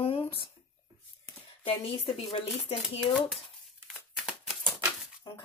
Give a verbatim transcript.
wounds that needs to be released and healed.